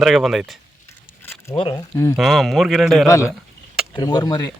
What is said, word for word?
ಅದ್ರಾಗ ಬಂದೈತಿ ಮೂರು ಹ್ಞೂ ಮೂರು ಗಿರಂಡಿ ಇರಲ್ಲ ಮೂರು ಮರಿ